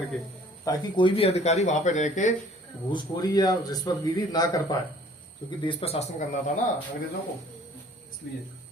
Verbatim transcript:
ताकि कोई भी अधिकारी वहां पे रह के घूसखोरी या रिश्वतगिरी ना कर पाए, क्योंकि देश पर शासन करना था ना अंग्रेजों को, इसलिए।